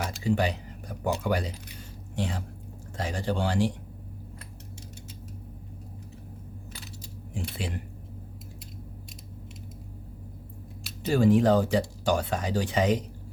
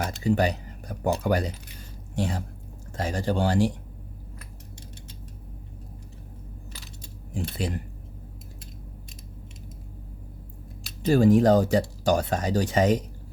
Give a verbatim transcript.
ปาดขึ้นไปแบบปอกเข้าไปเลยนี่ครับสายก็จะประมาณนี้หนึ่งเซนด้วยวันนี้เราจะต่อสายโดยใช้